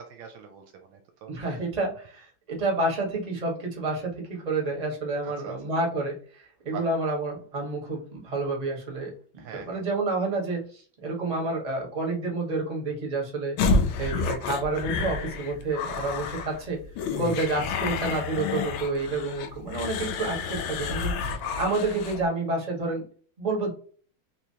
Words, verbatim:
থেকে আসলে বলছে মানে এটা তো না এটা, এটা বাসা থেকেই সবকিছু বাসা থেকেই করে দেয়। আসলে আমার আচ্ছা, আচ্ছা। মা করে। বাহ! এগুলো আমার আমার আম্মু খুব ভালোভাবেই আসলে ই করে। হ্যাঁ, মানে হ্যাঁ। যেমন হয় না যে এরকম আমার আ কলিগদের মধ্যে এরকম দেখি যে আসলে এই এ খাবারের মধ্যে অফিসের মধ্যে ওরা বসে খাচ্ছে। বলবে যে আজকে এটা না দিলে হলো তো এইরকম, এরকম মানে অনেকে একটু আক্ষেপ থাকে। কিন্তু আমাদের ক্ষেত্রে যে আমি বাসায় ধরেন বলব